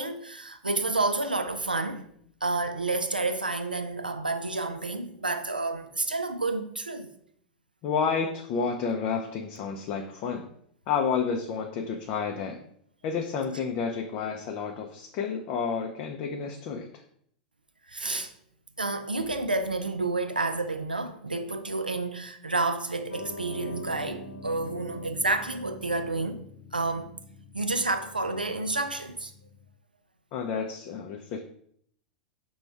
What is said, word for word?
which was also a lot of fun. Uh, less terrifying than uh, bungee jumping, but um, still a good thrill. White water rafting sounds like fun. I've always wanted to try that. Is it something that requires a lot of skill or can beginners do it? Uh, you can definitely do it as a beginner. They put you in rafts with experienced guide uh, who know exactly what they are doing. Um, you just have to follow their instructions. Oh, that's uh, refreshing.